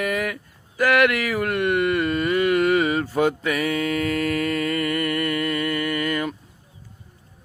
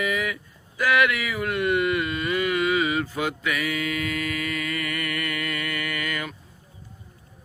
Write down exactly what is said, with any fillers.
तेरी उल्फतें